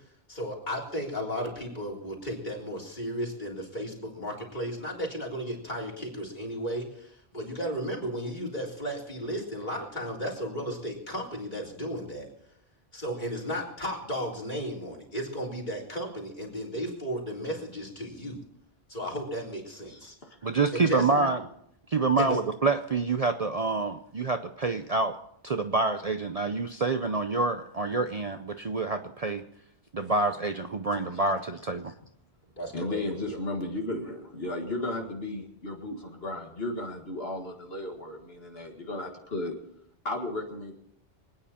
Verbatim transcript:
So I think a lot of people will take that more serious than the Facebook marketplace. Not that you're not going to get tire kickers anyway, but you got to remember when you use that flat fee listing, a lot of times that's a real estate company that's doing that. So, and it's not Top Dog's name on it. It's going to be that company, and then they forward the messages to you. So I hope that makes sense. But just keep just, in mind, keep in mind with the flat fee, you have to um you have to pay out to the buyer's agent. Now you saving on your on your end, but you will have to pay the buyer's agent who bring the buyer to the table. That's and then just remember, you're gonna you're like you're gonna have to be your boots on the ground. You're gonna do all of the layer work, meaning that you're gonna have to put. I would recommend